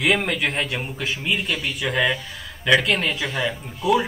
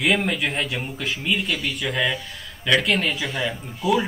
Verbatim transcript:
game में जो है जम्मू कश्मीर के बीच जो है लड़के ने जो है गोल्ड